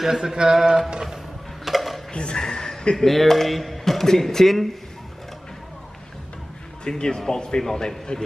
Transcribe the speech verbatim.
Jessica. Mary. Tin. Tin gives both female name.